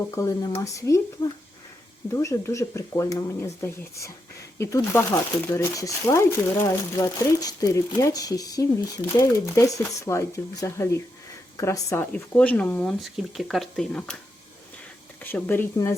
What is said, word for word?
Коли нема світла, дуже-дуже прикольно, мені здається. І тут багато, до речі, слайдів. Раз, два, три, чотири, п'ять, шість, сім, вісім, дев'ять, десять слайдів взагалі. Краса. І в кожному он скільки картинок. Так що беріть на